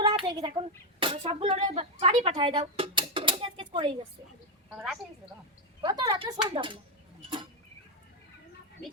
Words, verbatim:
রাত হয়ে গেছে, এখন সবগুলো বাড়ি পাঠায় দাও। কেচ কেচ করেই যাচ্ছে। কত রাত্রে সন্ধ্যাবেলা